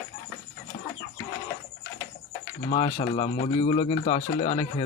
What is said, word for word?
মাশাআল্লাহ মুরগিগুলো কিন্তু আসলে অনেক